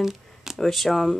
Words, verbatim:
which um